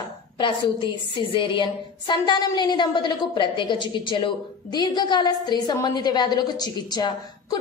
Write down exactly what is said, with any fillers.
ప్రసూతి, సిజేరియన్, సంతానం లేని దంపతులకు ప్రత్యేక చికిత్సలు, దీర్ఘకాల స్త్రీ సంబంధిత వ్యాధులకు చికిత్స,